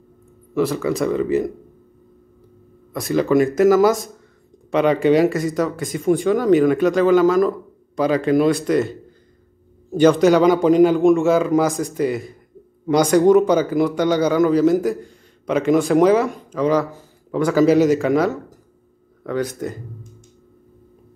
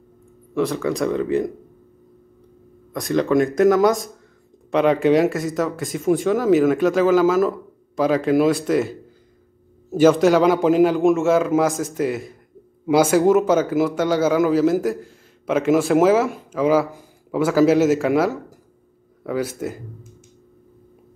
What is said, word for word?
No se alcanza a ver bien. Así la conecté nada más para que vean que sí, está, que sí funciona. Miren, aquí la traigo en la mano para que no esté... Ya ustedes la van a poner en algún lugar más, este, más seguro para que no esté la agarrando, obviamente, para que no se mueva. Ahora vamos a cambiarle de canal. A ver este...